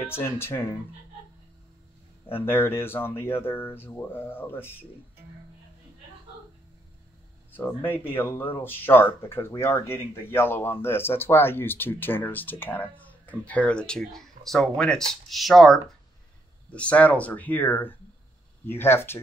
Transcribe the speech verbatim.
It's in tune. And there it is on the other as well. Let's see. So it may be a little sharp because we are getting the yellow on this. That's why I use two tuners to kind of compare the two. So when it's sharp, the saddles are here, you have to